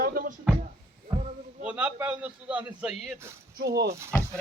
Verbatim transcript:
Вона, певно, сюди не заїде. Чого?